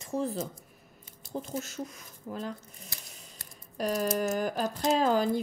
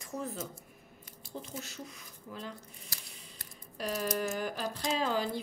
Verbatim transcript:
Trouze. Trop trop chou. Voilà. Euh, après, au niveau